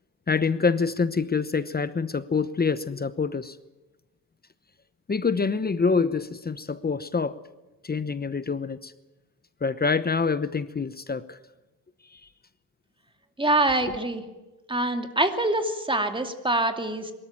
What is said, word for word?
That inconsistency kills the excitement of both players and supporters. We could genuinely grow if the system support stopped changing every two minutes. Right, right now everything feels stuck. Yeah, I agree. And I feel the saddest part is